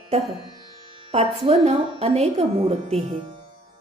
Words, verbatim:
तह पाचवं नाव अनेक मूर्ती है.